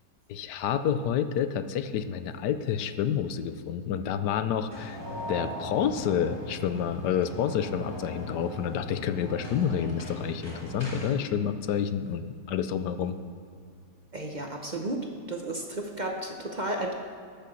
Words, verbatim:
Ich habe heute tatsächlich meine alte Schwimmhose gefunden und da war noch der Bronzeschwimmer, also das Bronzeschwimmabzeichen drauf. Und dann dachte ich, können wir über Schwimmen reden? Ist doch eigentlich interessant, oder? Schwimmabzeichen und alles drumherum. Äh, ja, absolut. Das ist, trifft gerade total.